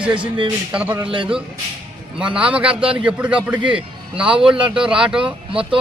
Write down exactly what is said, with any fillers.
చేసింది ఏమి కనపడలేదు. మా నామకార్థానికి ఎప్పటికప్పటికి నా ఊళ్ళో రావటం మొత్తం